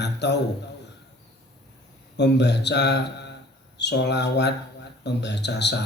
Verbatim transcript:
atau membaca sholawat, membaca salam